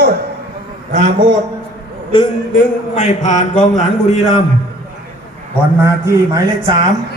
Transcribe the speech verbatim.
ปราโมทดึงดึงไม่ผ่านกองหลังบุรีรัมย์บอลมาที่หมายเลขสาม